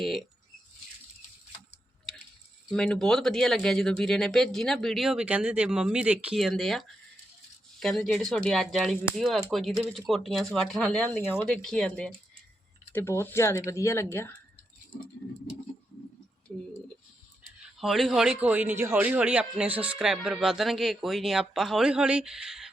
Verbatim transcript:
ਮੈਨੂੰ ਬਹੁਤ ਵਧੀਆ ਲੱਗਿਆ ਜਦੋਂ ਵੀਰੇ ਨੇ ਭੇਜੀ ਨਾ ਵੀਡੀਓ, ਵੀ ਕਹਿੰਦੇ ਤੇ ਮੰਮੀ ਦੇਖੀ ਜਾਂਦੇ ਆ, ਕਹਿੰਦੇ ਜਿਹੜੀ ਤੁਹਾਡੀ ਅੱਜ ਵਾਲੀ ਵੀਡੀਓ ਆ ਕੋਈ ਜਿਹਦੇ ਵਿੱਚ ਕੋਟੀਆਂ ਸਵਾਟਰਾਂ ਲਿਆਂਦੀਆਂ ਉਹ ਦੇਖੀ ਜਾਂਦੇ ਆ, ਤੇ ਬਹੁਤ ਜ਼ਿਆਦਾ ਵਧੀਆ ਲੱਗਿਆ। ਤੇ ਹੌਲੀ ਹੌਲੀ ਕੋਈ ਨਹੀਂ ਜੀ, ਹੌਲੀ ਹੌਲੀ ਆਪਣੇ ਸਬਸਕ੍ਰਾਈਬਰ ਵਧਣਗੇ, ਕੋਈ ਨਹੀਂ ਆਪਾਂ ਹੌਲੀ ਹੌਲੀ